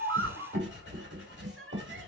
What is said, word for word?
(no speech)